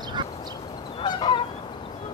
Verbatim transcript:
(no speech)